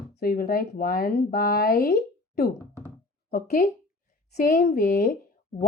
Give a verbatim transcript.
So you will write one by two. Okay. Same way,